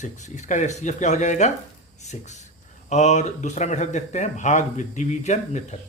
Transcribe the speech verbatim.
Six, इसका H C F क्या हो जाएगा सिक्स। और दूसरा मेथड देखते हैं भाग विधि, डिवीजन मेथड।